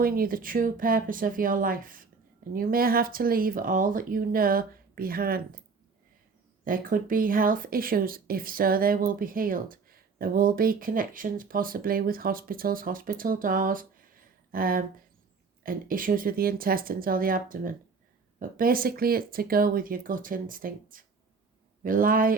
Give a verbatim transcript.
showing you the true purpose of your life, and you may have to leave all that you know behind. There could be health issues, if so they will be healed. There will be connections possibly with hospitals, hospital doors, um, and issues with the intestines or the abdomen. But basically it's to go with your gut instinct. Rely